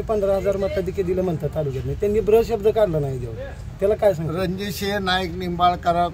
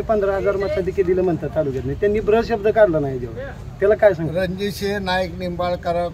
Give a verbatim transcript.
पंधरा हजार मताधिक्य दिलं म्हणतात तालुक्यात, त्यांनी ब्र शब्द काढला नाही देव, त्याला काय सांग? रणजितसिंह नाईक निंबाळकर